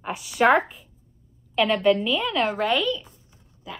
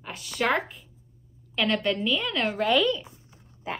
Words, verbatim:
a shark, and a banana, right? That